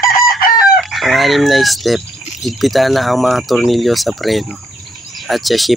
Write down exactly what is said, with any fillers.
Ang anim na step, higpitan na ang mga tornilyo sa preno at sa shift